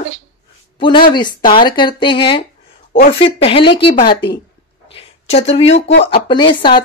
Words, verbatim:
पुनः विस्तार करते हैं और फिर पहले की भांति चतुर्व्यूह को अपने साथ